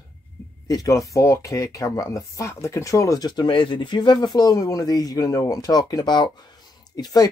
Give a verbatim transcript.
It's got a four K camera, and the fact the controller is just amazing. If you've ever flown with one of these, you're going to know what I'm talking about. It's very